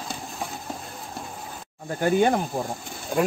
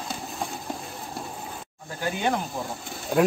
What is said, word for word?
அந்த கறியை நம்ம போடுறோம்.